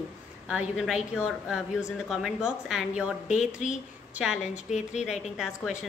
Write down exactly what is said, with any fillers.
Uh, you can write your uh, views in the comment box, and your day three challenge, day three writing task question